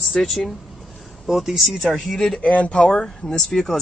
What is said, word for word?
stitching. Both these seats are heated and power, and this vehicle has